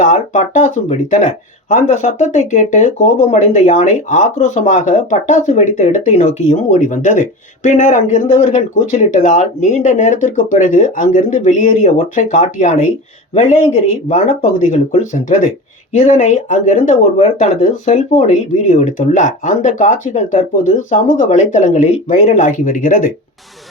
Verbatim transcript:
பட்டாசும் வெடித்தன. அந்த சத்தத்தை கேட்டு கோபமடைந்த யானை ஆக்ரோஷமாக பட்டாசு வெடித்த இடத்தை நோக்கியும் ஓடி வந்தது. பின்னர் அங்கிருந்தவர்கள் கூச்சலிட்டதால் நீண்ட நேரத்திற்கு பிறகு அங்கிருந்து வெளியேறிய ஒற்றை காட்டு யானை வெள்ளையங்கிரி வனப்பகுதிகளுக்குள் சென்றது. இதனை அங்கிருந்த ஒருவர் தனது செல்போனில் வீடியோ எடுத்துள்ளார். அந்த காட்சிகள் தற்போது சமூக வலைதளங்களில் வைரலாகி வருகிறது.